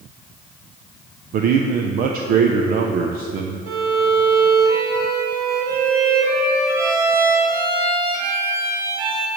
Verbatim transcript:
But even in much greater numbers than